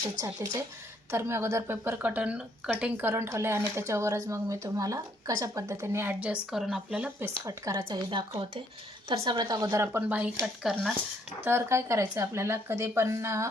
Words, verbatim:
ते छातीचे. तर मी अगोदर पेपर कटन कटिंग करून ठेवले आणि त्याच्यावरच मग मी तुम्हाला कशा पद्धतीने ॲडजस्ट करून आपल्याला पीस कट करायचं हे दाखवते. तर सगळ्यात अगोदर आपण बाही कट करणार. तर काय करायचं आपल्याला, कधी पण